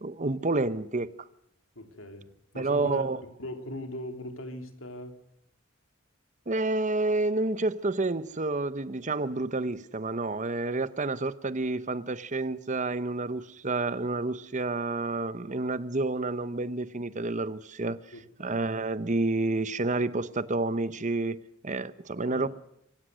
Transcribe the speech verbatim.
un po' lenti, ecco. Ok. Ma Però sempre cru- crudo, brutalista? eh, in un certo senso, di- diciamo brutalista, ma no, eh, in realtà è una sorta di fantascienza in una Russia, in una Russia, in una zona non ben definita della Russia, Mm. eh, di scenari post-atomici, eh, insomma, è una roba.